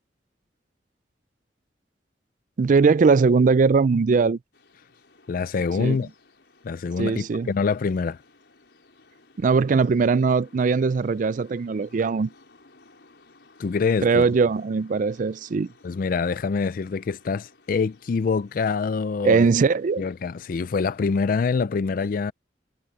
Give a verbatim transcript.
Yo diría que la Segunda Guerra Mundial, La sí, segunda, la segunda, sí, ¿y por qué sí. no la primera? No, porque en la primera no, no habían desarrollado esa tecnología aún, ¿Tú crees? Pues, creo yo, a mi parecer, sí. pues mira, déjame decirte que estás equivocado. ¿En Estás serio? equivocado. Sí, fue la primera, en la primera ya.